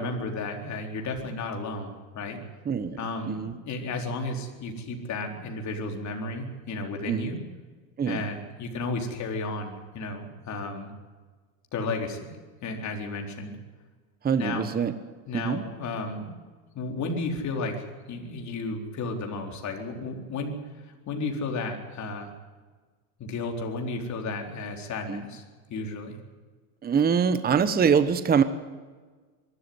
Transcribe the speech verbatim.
remember that uh, you're definitely not alone, right? Right. Um, Mhm. it, as long as you keep that individual's memory, you know, within you, Mhm. Yeah. uh, you can always carry on, you know, um, their legacy, a- as you mentioned. Now, one hundred percent. now, Mhm. um, w- when do you feel like you, you feel it the most? Like, w- w- when, when do you feel that uh, guilt, or when do you feel that uh, Mm. sadness? Usually, Mm, honestly, it'll just come